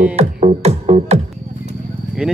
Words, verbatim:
Ini